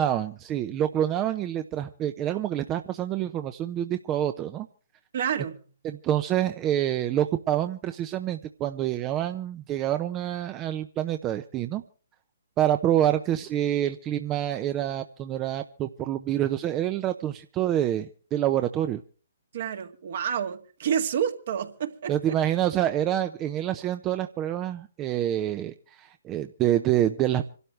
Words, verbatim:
clonaban, sí, lo clonaban y le tras- eh, era como que le estabas pasando la información de un disco a otro, ¿no? En- Claro. Entonces eh, lo ocupaban precisamente cuando llegaban, llegaron a- al planeta destino para probar que si el clima era apto o no era apto por los virus. Entonces era el ratoncito de, de laboratorio. Claro, wow, qué susto. Entonces te imaginas, o sea, era, en él hacían todas las pruebas eh, eh, de, de, de las